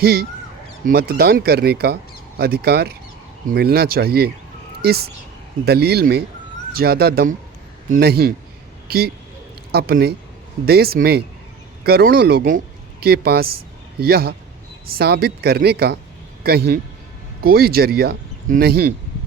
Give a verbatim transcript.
ही मतदान करने का अधिकार मिलना चाहिए। इस दलील में ज़्यादा दम नहीं कि अपने देश में करोड़ों लोगों के पास यह साबित करने का कहीं कोई जरिया नहीं